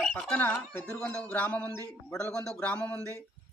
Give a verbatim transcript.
పక్కన పెద్దరుగొంద గ్రామం ఉంది, బొడలగొంద గ్రామం ఉంది.